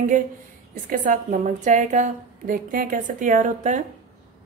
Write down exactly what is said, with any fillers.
इसके साथ नमक जाएगा। देखते हैं कैसे तैयार होता है।